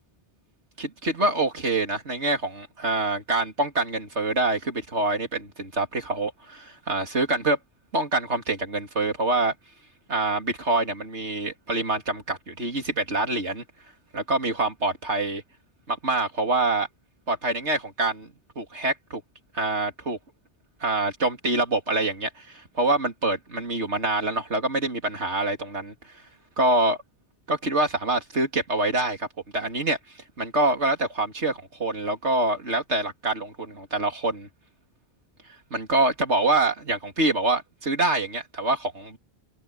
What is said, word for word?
คิดคิดว่าโอเคนะในแง่ของอ่าการป้องกันเงินเฟ้อได้คือบิตคอยนี่เป็นสินทรัพย์ที่เขาอ่าซื้อกันเพื่อป้องกันความเสี่ยงจากเงินเฟ้อเพราะว่าอ่าบิตคอยเนี่ยมันมีปริมาณจำกัดอยู่ที่ยี่สิบเอ็ดล้านเหรียญแล้วก็มีความปลอดภัยมากๆเพราะว่าปลอดภัยในแง่ของการถูกแฮ็กถูกอ่าถูกอ่าโจมตีระบบอะไรอย่างเงี้ยเพราะว่ามันเปิดมันมีอยู่มานานแล้วเนาะแล้วก็ไม่ได้มีปัญหาอะไรตรงนั้น ก็ก็คิดว่าสามารถซื้อเก็บเอาไว้ได้ครับผมแต่อันนี้เนี่ยมันก็ก็แล้วแต่ความเชื่อของคนแล้วก็แล้วแต่หลักการลงทุนของแต่ละคนมันก็จะบอกว่าอย่างของพี่บอกว่าซื้อได้อย่างเงี้ยแต่ว่าของ